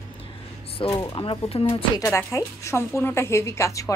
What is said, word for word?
So আমরা প্রথমে হচ্ছে এটা দেখাই, সম্পূর্ণটা হেভি কাজ করা।